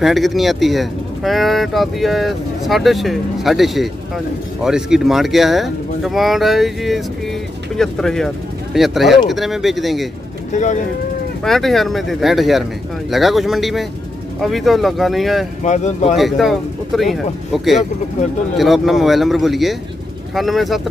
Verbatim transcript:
Fat कितनी आती है? फैट आती है साढ़े छः साढ़े छः हाँ जी। और इसकी डिमांड क्या है? डिमांड है जी इसकी पचहत्तर हज़ार पचहत्तर हज़ार कितने में बेच देंगे? पैंठ हज़ार में दे पैंठ हज़ार में हाँ। लगा कुछ मंडी में? अभी तो लगा नहीं है, ओके। तो उतरी है। ओके चलो अपना मोबाइल नंबर बोलिए। अठानवे सत्तर